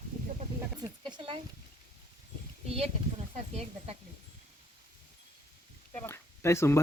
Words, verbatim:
कशाला ती येते पुन्हा सारखी एकदा टाकली. काय